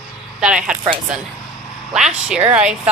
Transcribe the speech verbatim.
that I had frozen. Last year I felt